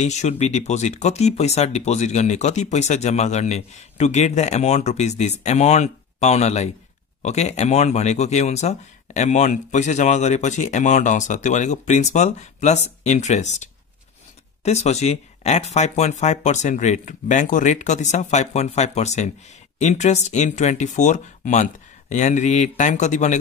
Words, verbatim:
should be deposit कति पैसा deposit गर्ने कति पैसा जम्मा गर्ने to get the amount rupees this amount पाउनलाई okay amount भनेको के हुन्छ amount पैसा जम्मा गरेपछि amount आउँछ त्यो भनेको प्रिन्सिपल प्लस इन्ट्रेस्ट त्यसपछि at five point five percent rate बैंकको rate कति छ five point five percent interest in twenty-four month यानी टाइम कति बनेको